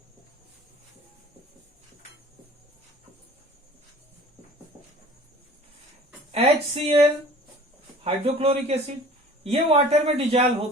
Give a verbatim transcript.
H C L hydrochloric acid, ये water में dissolve होता